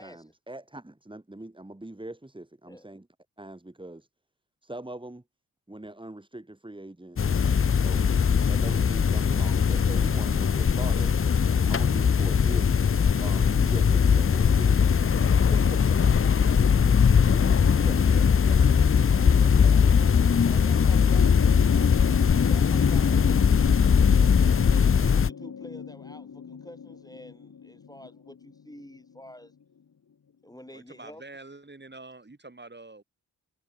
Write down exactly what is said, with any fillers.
times, at times, and I, let me, I'm gonna be very specific. I'm yeah. saying at times because some of them, when they're unrestricted free agents, you two players that were out for concussions, and as far as what you see, as far as when they you talking about Van Lennon and uh, you talking about uh.